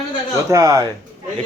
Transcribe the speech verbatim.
কোথায়